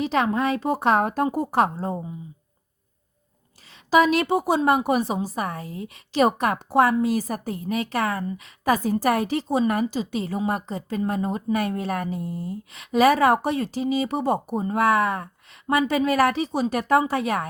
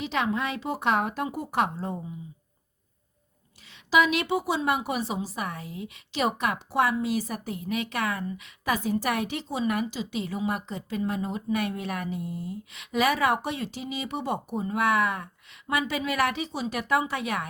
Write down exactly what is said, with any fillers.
ที่ทำให้พวกเขาต้องคุกเข่าลงตอนนี้ผู้คุณบางคนสงสัยเกี่ยวกับความมีสติในการตัดสินใจที่คุณนั้นจุติลงมาเกิดเป็นมนุษย์ในเวลานี้และเราก็อยู่ที่นี่เพื่อบอกคุณว่ามันเป็นเวลาที่คุณจะต้องขยาย